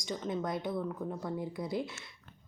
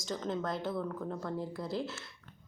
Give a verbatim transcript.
నేను బయట కొనుక్కున్న పన్నీర్ కర్రీ